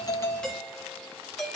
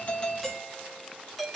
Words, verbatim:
(no speech)